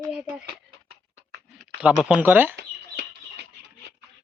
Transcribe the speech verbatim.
তোর আব্বা ফোন করে?